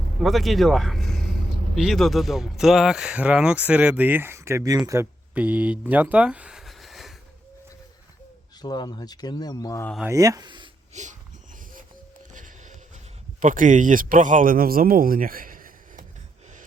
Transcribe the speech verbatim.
Ось такі діла. Їду додому. Так, ранок середи, кабінка піднята. Шлангочки немає. Поки є прогалина в замовленнях.